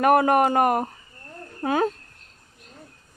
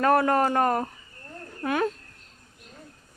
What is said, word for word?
No, no, no. Hmm?